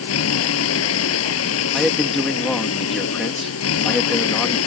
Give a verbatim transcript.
I have been doing wrong, my dear prince. I have been a naughty